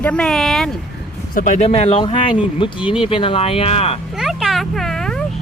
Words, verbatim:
เดอร์แมนสไปเดอร์แมนร้องไห้นี่เมื่อกี้นี่เป็นอะไรอ่ะหน้ากากหาย